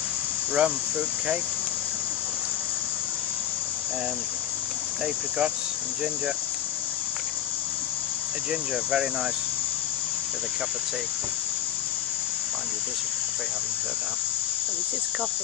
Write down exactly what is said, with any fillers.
rum fruit cake and apricots and ginger. A ginger, very nice with a cup of tea. Mind you, this is coffee, having said that. And it is coffee.